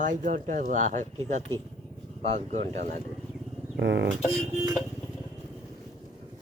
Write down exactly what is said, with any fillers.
ছয় ঘন্টা হাঁটতে যাচ্ছি, পাঁচ ঘন্টা লাগে।